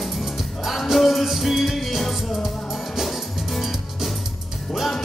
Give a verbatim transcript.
I know this feeling is alive. Well,